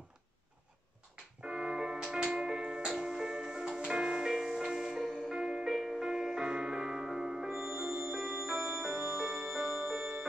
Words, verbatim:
(no speech)